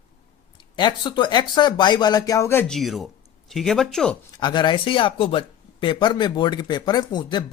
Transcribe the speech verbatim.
X तो x है, Y वाला क्या हो गया जीरो। ठीक है बच्चों, अगर ऐसे ही आपको पेपर में, बोर्ड के पेपर में पूछ दे